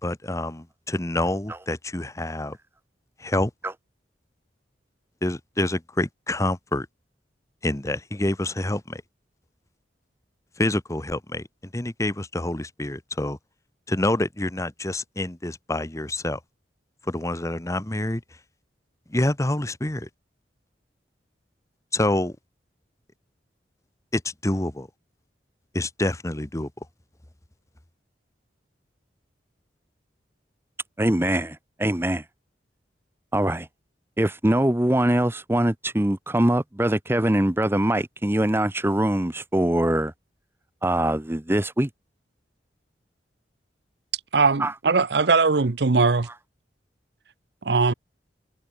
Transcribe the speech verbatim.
But um, to know that you have help, there's, there's a great comfort in that. He gave us a helpmate, physical helpmate, and then he gave us the Holy Spirit. So to know that you're not just in this by yourself. For the ones that are not married, you have the Holy Spirit. So it's doable. It's definitely doable. Amen. Amen. All right. If no one else wanted to come up, Brother Kevin and Brother Mike, can you announce your rooms for uh, this week? Um, I got, I got a room tomorrow. Um,